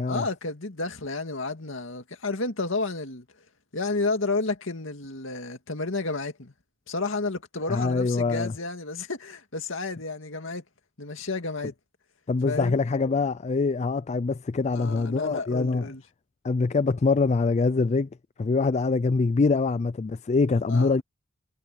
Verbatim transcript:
اه كانت دي الدخله يعني، وقعدنا عارف انت طبعا ال... يعني اقدر اقول لك ان ال- التمارين جمعتنا. بصراحه انا اللي كنت بروح على نفس ايوه. الجهاز يعني، بس بس عادي يعني جمعتنا، نمشيها جمعتنا. طب بص احكي فاهم. لك حاجه بقى، ايه هقطعك بس كده على اه لا موضوع لا، يعني. قول لي قول أنا لي. قبل كده بتمرن على جهاز الرجل، ففي واحده قاعده جنبي كبيره قوي عامه، بس ايه كانت اموره اه